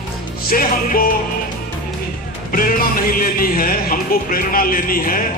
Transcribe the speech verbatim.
से हमको प्रेरणा नहीं लेनी है, हमको प्रेरणा लेनी है